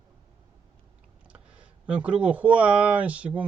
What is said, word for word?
그리고 호환 시공